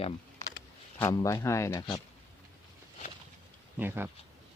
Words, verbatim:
ทำไว้ให้นะครับเนี่ยครับ